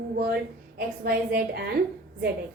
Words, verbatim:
world X Y Z and Z X.